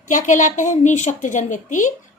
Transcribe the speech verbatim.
क्या कहलाता है? निशक्तजन व्यक्ति